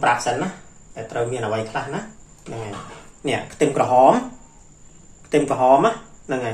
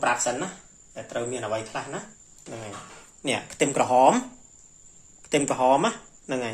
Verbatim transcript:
ปรับสันนะแต่เรามีอะไรคลาสนะยังไงเนี่ยเต็มกระหอมเต็มกระหอมอะยังไง